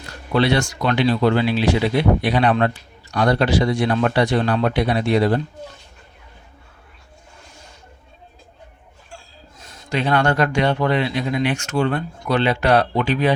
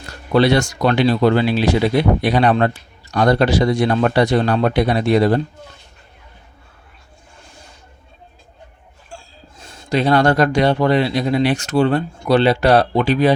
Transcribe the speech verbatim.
করলে just continue করবেন ইংলিশে রেখে। এখানে আপনার আধার কার্ডের সাথে যে নাম্বারটা আছে ওই নাম্বারটা এখানে দিয়ে দেবেন। তো এখানে আধার কার্ড দেওয়ার পরে এখানে নেক্সট করবেন, করলে একটা ওটিপি